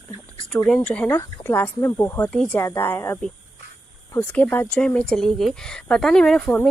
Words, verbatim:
Student जो है ना क्लास में बहुत ही ज़्यादा है अभी। उसके बाद जो है मैं चली गई, पता नहीं मेरे फ़ोन में